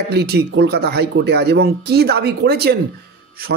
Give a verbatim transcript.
ঠিক কলকাতা হাইকোর্টে আজ এবং কি দাবি করেছেন